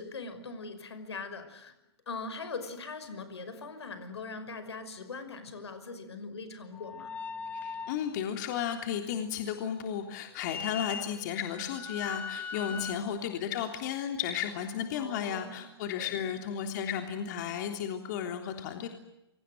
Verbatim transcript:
更有动力参加的。嗯，还有其他什么别的方法能够让大家直观感受到自己的努力成果吗？嗯，比如说啊，可以定期的公布海滩垃圾减少的数据呀，用前后对比的照片展示环境的变化呀，或者是通过线上平台记录个人和团队